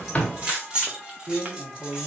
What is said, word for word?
Game and following